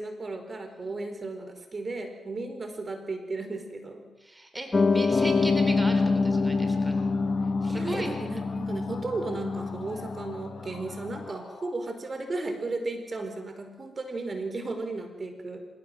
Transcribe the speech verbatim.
の頃からこう応援するのが好きで、もうみんな巣立っていってるんですけど。え、み先見の目があるってことじゃないですか。すごい。なんかね、ほとんどなんかその大阪の芸人さん、なんかほぼはち割ぐらい売れていっちゃうんですよ。なんか本当にみんな人気者になっていく。